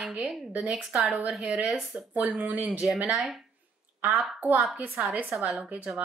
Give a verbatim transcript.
The next card over here is full moon in Gemini. आपको आपके सारे सवालों के जवाब